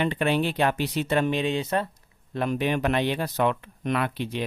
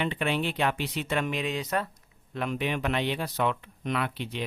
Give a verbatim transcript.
करेंगे कि आप इसी तरह मेरे जैसा लंबे में बनाइएगा, शॉर्ट ना कीजिएगा।